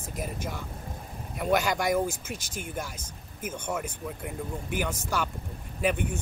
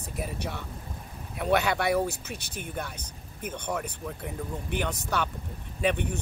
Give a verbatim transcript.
to get a job. And what have I always preached to you guys? Be the hardest worker in the room. Be unstoppable. Never use